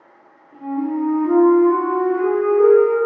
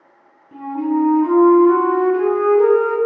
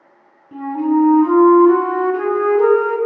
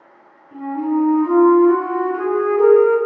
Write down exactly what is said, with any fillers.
(no speech)